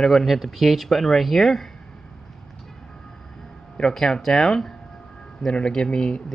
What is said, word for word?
I'm going to go ahead and hit the pH button right here. It'll count down, and then it'll give me